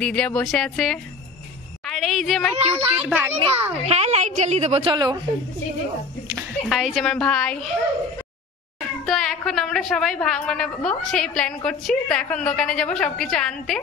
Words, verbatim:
দিদিরা বসে আছে আর এই যে আমার কিউট কিউট ভাগ্নে। হ্যাঁ লাইট জ্বালিয়ে দেবো চলো। আর এই যে আমার ভাই। তো এখন আমরা সবাই ভাগ বানাবো সেই প্ল্যান করছি। তো এখন দোকানে যাবো সবকিছু আনতে।